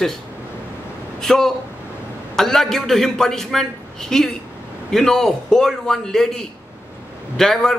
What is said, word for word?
So Allah give to him punishment. He, you know, hold one lady driver